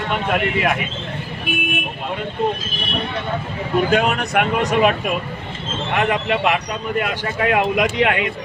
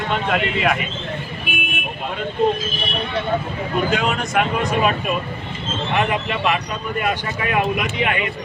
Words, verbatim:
झालेली आहे, परंतु दुर्दैवानं सांगावंसं वाटतं आज आपल्या भारतामध्ये अशा काही अवलादी आहेत